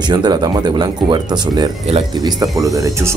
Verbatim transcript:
de las Damas de Blanco, Berta Soler, el activista por los derechos humanos.